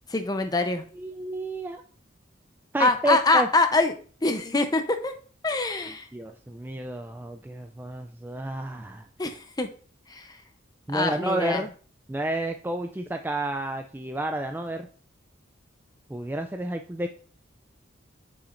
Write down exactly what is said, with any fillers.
Sin comentario. Ay, ah, ay, ah, ah, ay. Dios mío, ¿qué pasa? No es Another, no es Koichi Sakakibara de Another. Pudiera ser el Haiku Deck.